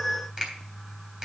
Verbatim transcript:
(no speech)